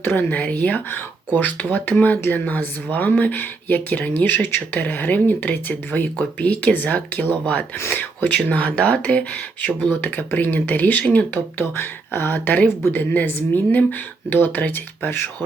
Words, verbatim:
електроенергія коштуватиме для нас з вами, як і раніше, чотири гривні тридцять дві копійки за кіловат. Хочу нагадати, що було таке прийняте рішення, тобто тариф буде незмінним до тридцять першого